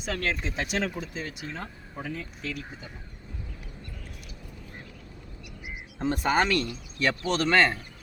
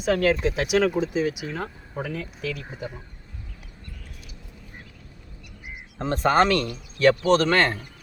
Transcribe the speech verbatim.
சாமியாருக்கு தட்சணை கொடுத்து வச்சிங்கன்னா உடனே தேடி கொடுத்துடலாம். நம்ம சாமி எப்போதுமே